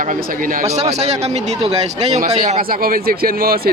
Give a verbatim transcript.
kami sa ginagawa. Basta masaya namin. Kami dito guys. Ngayon masaya kayo, ka sa comment section mo.